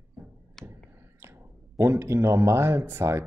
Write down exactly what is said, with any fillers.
Und in normalen Zeiten